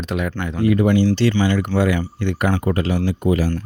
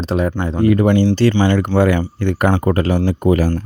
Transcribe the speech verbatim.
അടുത്തുള്ളതായിരുന്നു. ഇതുകൊണ്ട് ഈ പണിയിൽ നിന്ന് തീരുമാനം എടുക്കുമ്പോൾ അറിയാം ഇത് കണക്കൂട്ടലൊന്നും നിൽക്കൂലെന്ന്.